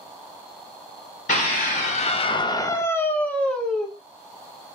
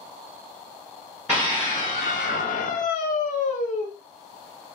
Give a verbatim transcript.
(no speech)